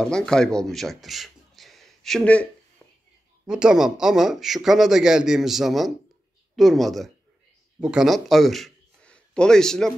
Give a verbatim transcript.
kaybolmayacaktır. Şimdi bu tamam ama şu kanada geldiğimiz zaman durmadı. Bu kanat ağır. Dolayısıyla